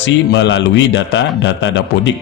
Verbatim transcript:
melalui data-data Dapodik.